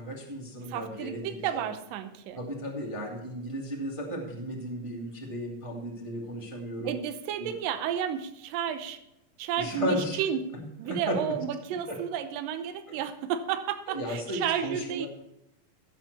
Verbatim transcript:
Kaç bin insanın görmeye Saftiriklik de var sanki. Tabii, tabii. Yani İngilizce bile zaten bilmediğim bir ülkedeyim, tam bir dilini konuşamıyorum. E, deseydin ya, I am charge, charge Şarj. machine. Bir de o makinasını da eklemen gerek ya. Ya, aslında hiç Charger konuşma değil.